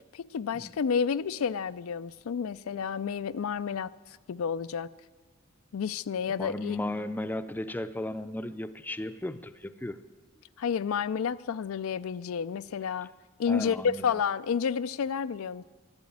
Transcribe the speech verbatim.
Peki başka meyveli bir şeyler biliyor musun? Mesela meyve, marmelat gibi olacak. Vişne ya da Mar i- marmelat, reçel falan onları yap şey yapıyorum tabii yapıyorum. hayır, marmelatla hazırlayabileceğin mesela He, incirli anladım. falan. İncirli bir şeyler biliyor musun?